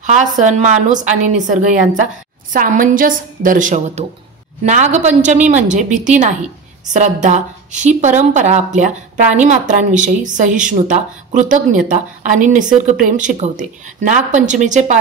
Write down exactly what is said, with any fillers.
हा सण माणूस आणि निसर्ग यांचा सामंजस्य दर्शवतो। नागपंचमी म्हणजे भीती नाही, श्रद्धा। ही परंपरा आपल्या प्राणीमात्रांविषयी सहिष्णुता, कृतज्ञता आणि निसर्गप्रेम शिकवते। नागपंचमीचे